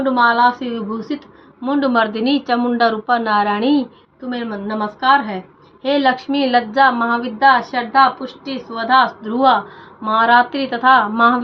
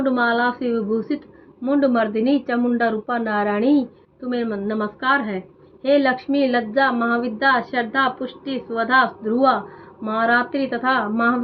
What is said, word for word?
मुंडमाला से विभूषित मुंड मर्दिनी चामुंडा रूपा नारायणी तुम्हें नमस्कार है। हे लक्ष्मी, लज्जा, महाविद्या, श्रद्धा, पुष्टि, स्वधा, ध्रुवा, महारात्रि तथा महा